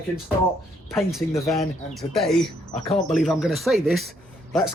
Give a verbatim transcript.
I can start painting the van, and today, I can't believe I'm going to say this, that's